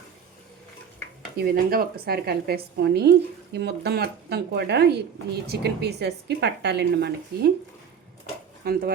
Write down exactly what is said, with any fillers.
ఈ విధంగా ఒక్కసారి కలిపేసుకొని ఈ ముద్ద మొత్తం కూడా ఈ చికెన్ పీసెస్కి పట్టాలండి మనకి అంతవరకు